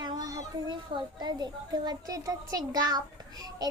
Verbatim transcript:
আমার হাতে যে ফলটা দেখতে পাচ্ছ এটা হচ্ছে গাপ।